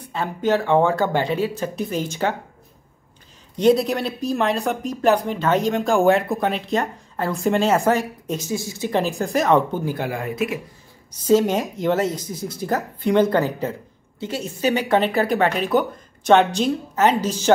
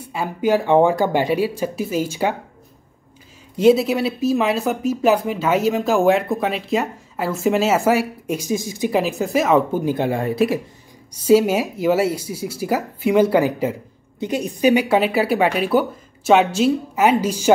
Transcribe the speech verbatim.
Ampere hour का battery है छत्तीस एच का। ये देखिए मैंने पी माइनस और पी प्लस में ढाई एम एम का वायर को कनेक्ट किया एंड उससे मैंने ऐसा एक एक्स टी सिक्सटी कनेक्टर से आउटपुट निकाला है। ठीक है, सेम है ये वाला एक्स टी सिक्सटी का फीमेल कनेक्टर। ठीक है, इससे मैं कनेक्ट करके बैटरी को चार्जिंग एंड डिस्चार्ज